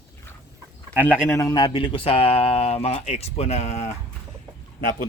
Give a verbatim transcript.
Ang laki na nang nabili ko sa mga expo na napunta